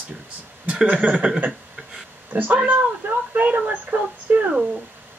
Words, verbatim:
bastards. Oh like, no, Darth Vader was cool too.